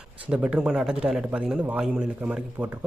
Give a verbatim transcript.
So இந்த பெட்ரூம்க்கான attach toilet பார்த்திங்கன்னா வாயு மொழியில் இருக்கிற மாதிரி போட்டிருக்கோம்.